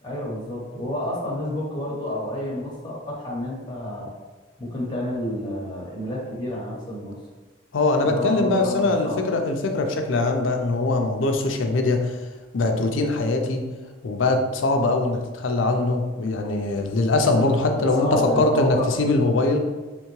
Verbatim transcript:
ايوه بالظبط. هو اصلا فيسبوك برضه او اي منصه فاتحه ان انت ممكن تعمل آه، ايميلات كتير على نفس المنصه. اه انا فانت بتكلم بقى، بس انا مجرد الفكره ما الفكره بشكل عام بقى ان هو موضوع السوشيال ميديا بقت روتين حياتي، وبقت صعب قوي انك تتخلى عنه يعني. للاسف برضه حتى لو انت بصراحه فكرت انك اه تسيب الموبايل